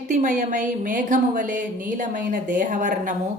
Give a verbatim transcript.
శక్తిమయమై మేఘము వలె నీలమైన దేహవర్ణము,